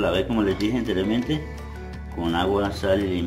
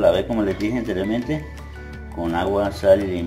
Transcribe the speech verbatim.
Lavé, como les dije anteriormente, con agua, sal y limón.